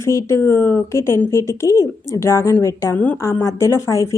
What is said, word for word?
ఫీటుకి ten ఫీట్కి dragon పెట్టాము. ఆ మధ్యలో ఫైవ్ ఫీట్